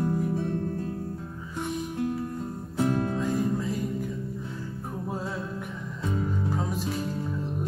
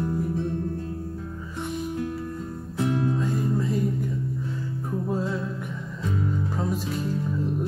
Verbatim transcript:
Waymaker, co-worker, promise keeper.